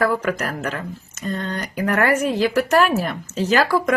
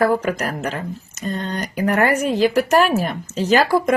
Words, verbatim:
кавопротендери. І наразі є питання, як обрати